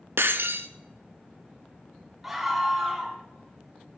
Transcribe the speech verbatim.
(no speech)